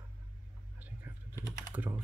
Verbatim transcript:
I think I have to do it growth.